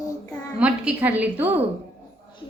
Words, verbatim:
मटकी खाल्ली तू?